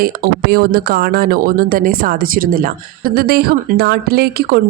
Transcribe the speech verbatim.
ഉപ്പയെ ഒന്ന് കാണാനോ ഒന്നും തന്നെ സാധിച്ചിരുന്നില്ല. മൃതദേഹം നാട്ടിലേക്ക് കൊണ്ടു